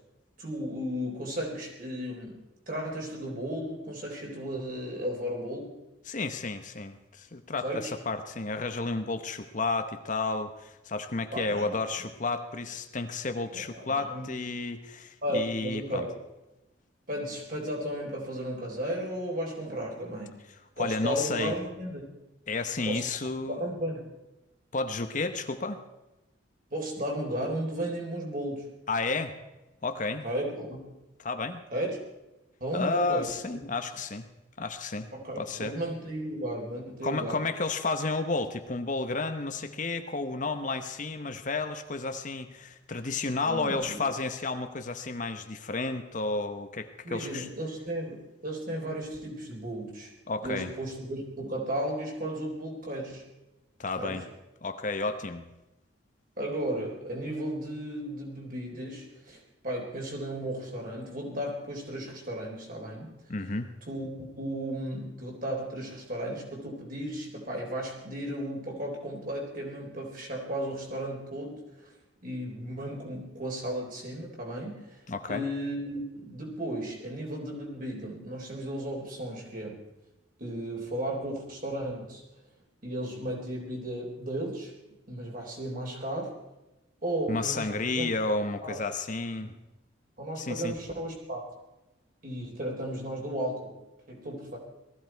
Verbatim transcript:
Tu uh, consegues, uh, tratas-te do bolo, consegues tu a, a levar o bolo, Sim, sim, sim. Trato dessa sabes? parte, sim. Arranja ali um bolo de chocolate e tal. Sabes como é que é? Eu adoro chocolate, por isso tem que ser bolo de chocolate e, Ah, mas e pronto. então, pedes, pedes ao também para fazer um caseiro ou vais comprar também? Olha, Posso não dar um sei. brownie? É assim, Posso dar isso. um brownie? Podes o quê? Desculpa? Posso dar um lugar onde vendem bons bolos. Ah, é? Ok. Ok, claro. Tá bem. Queres? Então, Ah, olha, sim, acho que sim. Acho que sim. ok, Pode então ser. mando-te aí o lugar, mando-te aí o Como, como é lugar. que eles fazem o bolo? Tipo um bolo grande, não sei quê, com o nome lá em cima, as velas, coisa assim tradicional, ou eles Não, fazem assim alguma coisa assim mais diferente, ou o que é que eles... imagina, cos- eles têm, eles têm vários tipos de bolos. Ok, Eles depois tu vês pelo catálogo e escolhes o bolo que queres. tá bem. Percebes? Ok, ótimo. Agora, a nível de, de bebidas, pá, eu conheço ali um bom restaurante. Vou-te dar depois três restaurantes, está bem? Uhum. Tu, um, vou-te dar três restaurantes para tu pedires, epá, e vais pedir o pacote completo, que é mesmo para fechar quase o restaurante todo e mesmo com, com a sala de cima, está bem? Ok. Eh, depois, a nível de bebida, nós temos duas opções, que é eh, falar com o restaurante e eles metem a bebida deles, mas vai ser mais caro, Uma ou nós pagamos sangria ou uma coisa assim. ou nós Sim, pagamos sim. só o espaço e tratamos nós do álcool. O que é que tu preferes?